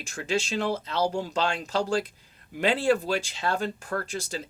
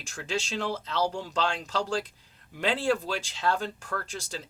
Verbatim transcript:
traditional album buying public, many of which haven't purchased an